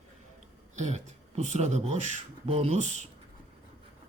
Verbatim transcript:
Evet. Bu sırada boş. Bonus.